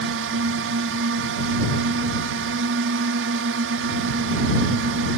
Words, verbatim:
(no speech)